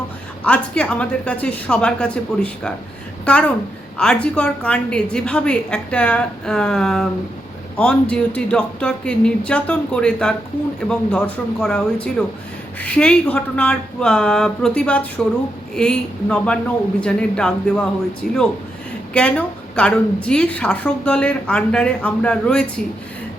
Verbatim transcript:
আজকে আমাদের কাছে সবার কাছে পরিষ্কার। কারণ আর জি কর কাণ্ডে যেভাবে একটা অন ডিউটি ডক্টরকে নির্যাতন করে তার খুন এবং ধর্ষণ করা হয়েছিল, সেই ঘটনার প্রতিবাদ স্বরূপ এই নবান্ন অভিযানের ডাক দেওয়া হয়েছিল। কেন? কারণ যে শাসক দলের আন্ডারে আমরা রয়েছি,